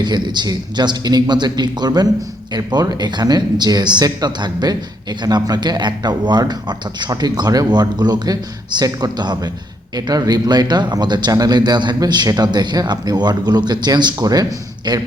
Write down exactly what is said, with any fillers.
দেখিয়ে দিচ্ছি। Just ইনিগমাতে click করবেন, এরপর এখানে যে সেটটা থাকবে এখানে আপনাকে একটা ওয়ার্ড অর্থাৎ সঠিক ঘরে ওয়ার্ডগুলোকে সেট করতে হবে। এটার রিপ্লাইটা আমাদের চ্যানেলে দেওয়া থাকবে, সেটা দেখে আপনি ওয়ার্ডগুলোকে চেঞ্জ করে এর